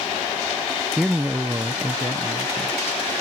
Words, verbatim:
Give me a look at that mountain.